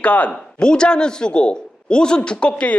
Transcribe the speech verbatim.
그러니까 모자는 쓰고 옷은 두껍게